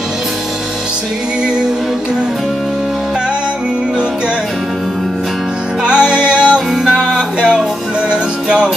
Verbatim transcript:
Say it again and again. I am not helpless, yo.